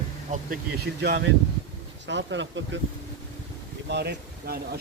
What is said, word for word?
Alttaki Yeşil Cami. Sağ taraf bakın. İmaret yani